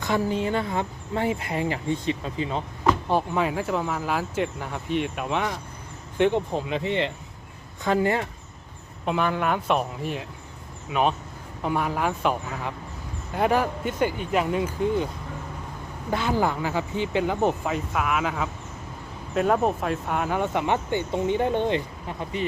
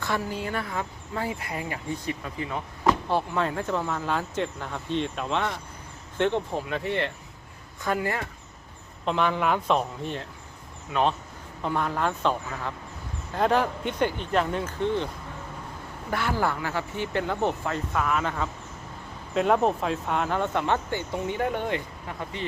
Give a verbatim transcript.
คันนี้นะครับไม่แพงอย่างที่คิดนะพี่เนาะออกใหม่น่าจะประมาณล้านเจ็ดนะครับพี่แต่ว่าซื้อกับผมนะพี่คันนี้ประมาณล้านสองพี่เนาะประมาณล้านสองนะครับแล้วด้านพิเศษอีกอย่างหนึ่งคือด้านหลังนะครับพี่เป็นระบบไฟฟ้านะครับเป็นระบบไฟฟ้านะเราสามารถเตะตรงนี้ได้เลยนะครับพี่